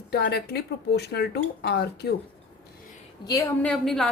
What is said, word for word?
Directly proportional to are cube. ये हमने अपनी